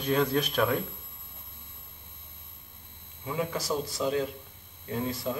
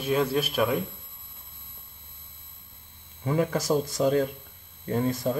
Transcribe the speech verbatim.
الجهاز يشتغل. هناك صوت صرير يعني صغير